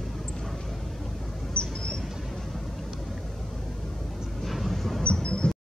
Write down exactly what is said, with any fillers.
(no speech)